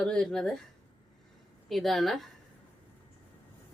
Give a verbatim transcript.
വരുന്നത് ഇതാണ്.